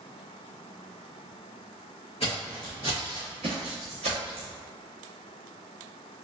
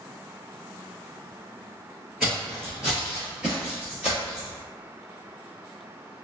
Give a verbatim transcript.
(no speech)